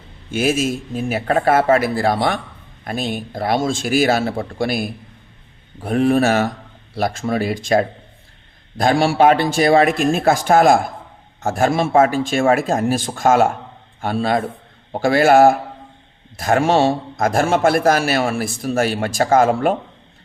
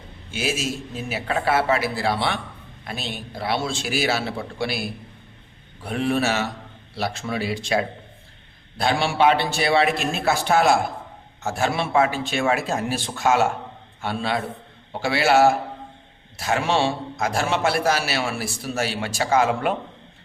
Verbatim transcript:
ఏది నిన్నెక్కడ కాపాడింది రామా అని రాముడు శరీరాన్ని పట్టుకొని గల్లున లక్ష్మణుడు ఏడ్చాడు. ధర్మం పాటించేవాడికి ఇన్ని కష్టాలా, అధర్మం పాటించేవాడికి అన్ని సుఖాలా అన్నాడు. ఒకవేళ ధర్మం అధర్మ ఫలితాన్ని ఏమన్నా ఇస్తుందా ఈ మధ్యకాలంలో?